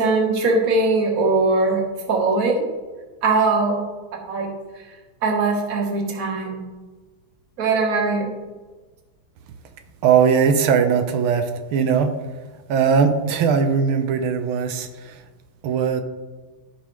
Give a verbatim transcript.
I'm tripping or falling, I'll I I laugh every time. What about you? Oh yeah, it's hard not to laugh, you know. Um, I remember that once. What